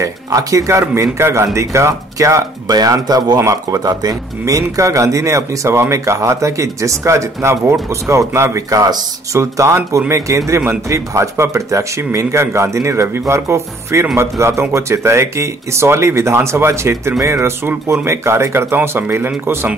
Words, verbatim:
आखिरकार मेनका गांधी का क्या बयान था वो हम आपको बताते हैं। मेनका गांधी ने अपनी सभा में कहा था कि जिसका जितना वोट उसका उतना विकास। सुल्तानपुर में केंद्रीय मंत्री भाजपा प्रत्याशी मेनका गांधी ने रविवार को फिर मतदाताओं को चेताया कि इसौली विधानसभा क्षेत्र में रसूलपुर में कार्यकर्ताओं सम्मेलन को